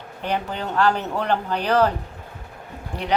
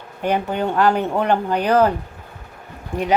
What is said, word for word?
Ayan po yung aming ulam ngayon. Nila